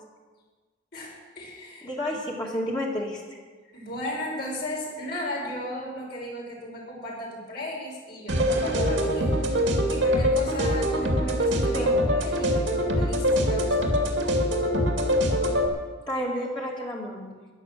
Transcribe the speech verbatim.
Digo, ay, sí, para sentirme triste. Bueno, entonces, nada, yo lo que digo es que tú me compartas tu playlist y yo te comparto la mía. Y cualquier cosa, tú me comentas si te Sí, gusta y me dices si te gustó. está bien, voy a esperar que la mande.